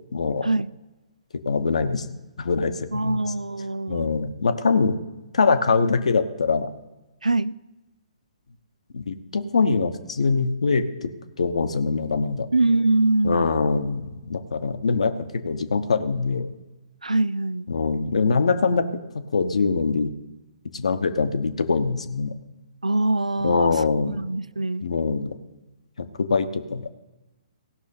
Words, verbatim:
もう、はい、結構危ないです。危ないですよ。うん、まあ多分、ただ買うだけだったら、はい。ビットコインは普通に増えていくと思うんですよね、まだまだ。うん。うん。だから、でもやっぱ結構時間かかるんで、はいはい。うん。でもなんだかんだ過去じゅうねんで一番増えたのってビットコインなんですよね。ああ、そうなんですね。もうひゃくばいとか